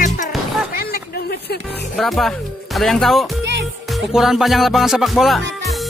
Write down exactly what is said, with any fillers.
meter. Pendek dong itu. Berapa? Ada yang tahu? Yes. Ukuran panjang lapangan sepak bola?